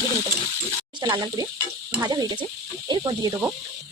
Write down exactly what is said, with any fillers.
লাল লাল করে ভাজা হয়ে গেছে। এরপর দিয়ে দেবো